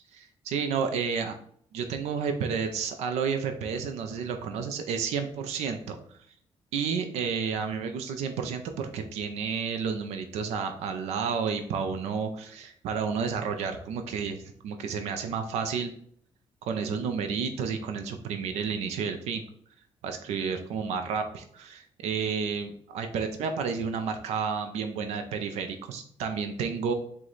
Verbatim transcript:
Sí, no, eh, yo tengo un HyperX Alloy F P S, no sé si lo conoces, es cien por ciento. Y eh, a mí me gusta el cien por ciento porque tiene los numeritos a- al lado y para uno, para uno desarrollar como que, como que se me hace más fácil con esos numeritos y con el suprimir el inicio y el fin, para escribir como más rápido. Eh, HyperX me ha parecido una marca bien buena de periféricos. También tengo